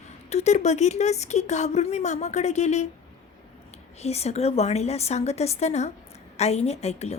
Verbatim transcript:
तू तर बघितलंस की घाबरून मी मामाकडे गेले. हे सगळं वाणीला सांगत असताना आईने ऐकलं.